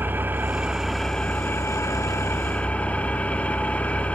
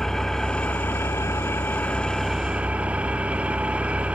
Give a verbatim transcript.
(no speech)